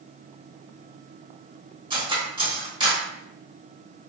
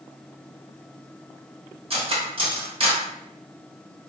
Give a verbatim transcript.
(no speech)